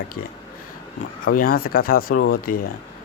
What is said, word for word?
किए। अब यहाँ से कथा शुरू होती है।